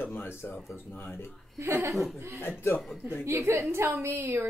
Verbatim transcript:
Myself as ninety. I don't think you couldn't tell me you were